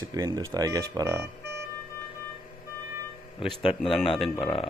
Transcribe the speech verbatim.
Windows tayo guys para restart na lang natin para